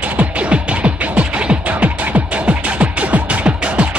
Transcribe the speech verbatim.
(no speech)